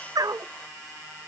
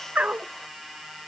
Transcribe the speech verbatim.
(no speech)